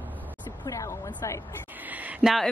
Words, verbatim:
to put out on one side. Now,